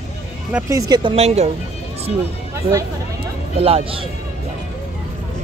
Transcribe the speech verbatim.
Can I please get the mango smooth? The, the large.